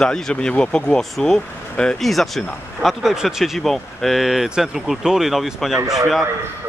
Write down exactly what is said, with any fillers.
dali, żeby nie było pogłosu i zaczyna. A tutaj przed siedzibą Centrum Kultury, Nowy Wspaniały Świat,